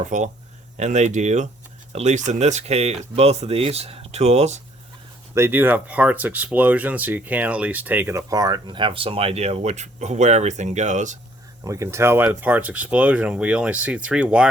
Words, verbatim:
powerful, and they do. At least in this case, both of these tools, they do have parts explosion, so you can at least take it apart and have some idea of which where everything goes. And we can tell by the parts explosion, we only see three wires.